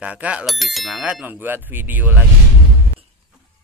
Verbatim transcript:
Kakak lebih semangat membuat video lagi.